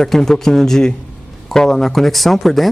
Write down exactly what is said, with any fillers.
Aqui um pouquinho de cola na conexão por dentro.